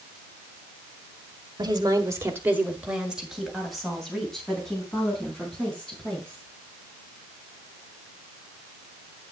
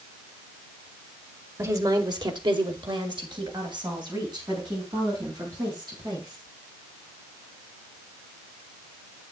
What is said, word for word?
But his mind was kept busy with plans to keep out of Saul's reach, for the king followed him from place to place.